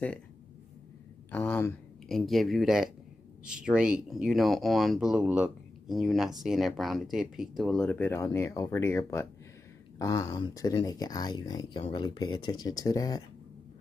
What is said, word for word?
it um, and give you that straight, you know, on blue look. And you're not seeing that brown. It did peek through a little bit on there, over there, but um, to the naked eye, you ain't gonna really pay attention to that.